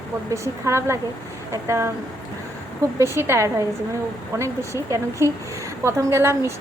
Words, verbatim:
বহুত বেশি খারাপ লাগে, একটা খুব বেশি টায়ার্ড হয়ে গেছে, মানে অনেক বেশি। কেন কি প্রথম গেলাম মিষ্টি